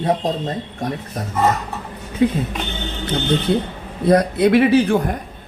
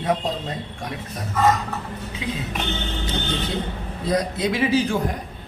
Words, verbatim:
यहाँ पर मैं कनेक्ट कर दिया। ठीक है, अब देखिए यह एबिलिटी जो है